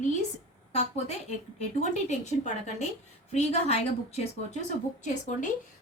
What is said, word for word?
Please కాకపోతే ఎటువంటి tension పడకండి, ఫ్రీగా హాయిగా బుక్ చేసుకోవచ్చు. సో బుక్ చేసుకోండి.